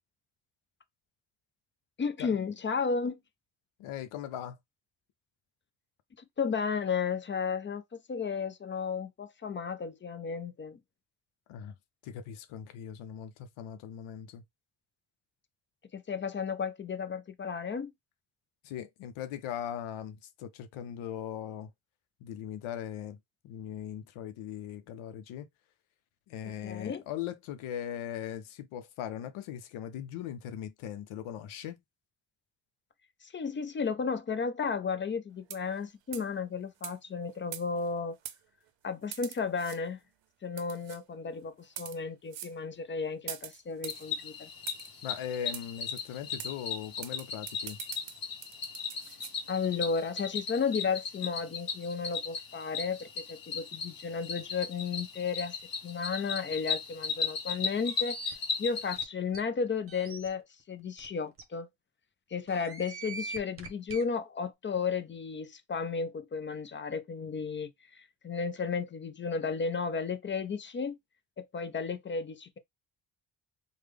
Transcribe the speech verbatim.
Ciao. Ciao, Ehi, come va? tutto bene? Cioè, se non fosse che sono un po' affamata ultimamente. Ah, ti capisco anche io, sono molto affamato al momento. Perché stai facendo qualche dieta particolare? Sì, in pratica mm, sto cercando di limitare i miei introiti di calorici Ok. e ho letto che si può fare una cosa che si chiama digiuno intermittente, lo conosci? Sì, sì, sì, lo conosco. In realtà, guarda, io ti dico, è una settimana che lo faccio e mi trovo abbastanza bene, se non quando arrivo a questo momento in cui mangerei anche la tastiera del computer. Ma ehm, esattamente tu come lo pratichi? Allora, cioè ci sono diversi modi in cui uno lo può fare, perché c'è tipo chi digiuna due giorni interi a settimana e gli altri mangiano ugualmente. Io faccio il metodo del sedici otto, che sarebbe sedici ore di digiuno, otto ore di spam in cui puoi mangiare, quindi tendenzialmente digiuno dalle nove alle tredici e poi dalle tredici